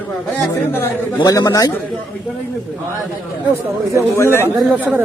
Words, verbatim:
Mobile number নাই।